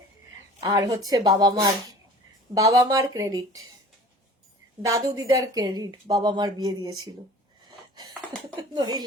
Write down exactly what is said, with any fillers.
আর হচ্ছে বাবা মার বাবা মার ক্রেডিট, দাদু দিদার ক্রেডিট, বাবা মার বিয়ে দিয়েছিল।